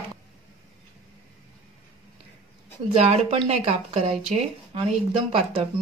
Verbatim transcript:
जाड पण नाही काप करायचे आणि एकदम पातळ